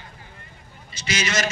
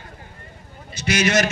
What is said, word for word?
स्टेजवर